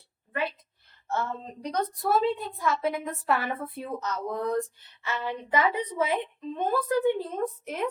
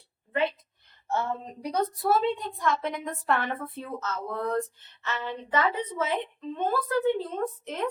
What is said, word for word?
right? Um, because so many things happen in the span of a few hours, and that is why most of the news is